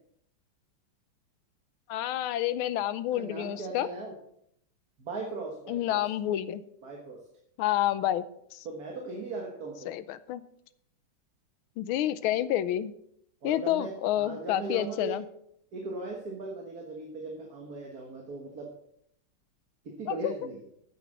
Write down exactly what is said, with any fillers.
हाँ, अरे मैं नाम भूल रही हूँ नाम क्या उसका। है यार? बायफ्रॉस्ट, नाम बायफ्रॉस्ट। भूल गई। बायफ्रॉस्ट। हाँ भाई। तो मैं तो कहीं भी जा सकता हूँ फिर। सही बात है। जी, कहीं पे भी। ये और जब तो मैं हाँ अ, जब मैं काफी जाऊंगा तो अच्छा था। एक एक रॉयल सिंबल बनेगा जमीन पे, जब मैं आऊंगा या जाऊंगा तो मतलब कितनी बढ़िया जिंदगी।